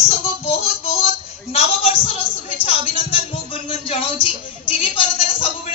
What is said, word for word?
बहुत बहुत नववर्षर शुभेच्छा अभिनंदन मु गुनगुन जनाऊँ टीवी पर सब